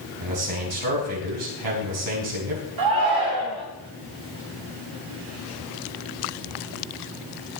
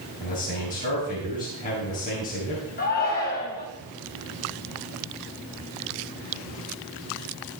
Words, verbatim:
and the same star figures having the same significance.